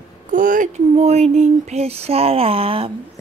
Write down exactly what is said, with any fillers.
Good morning, Pesaram.